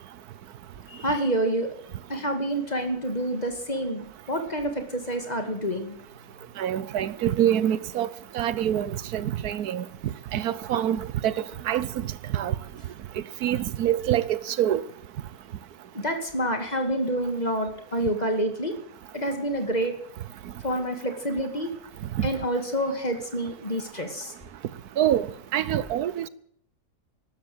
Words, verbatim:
I hear you. I have been trying to do the same. What kind of exercise are you doing? I am trying to do a mix of cardio and strength training. I have found that if I switch it up, it feels less like a chore. That's smart. I have been doing a lot of yoga lately. It has been a great for my flexibility and also helps me de-stress. Oh, I have always